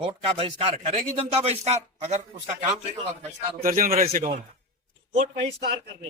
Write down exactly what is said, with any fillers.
Vote का बहिष्कार करेगी जनता, बहिष्कार। अगर उसका काम नहीं होगा तो बहिष्कार। दर्जन भर ऐसे गाँव वोट बहिष्कार कर रहे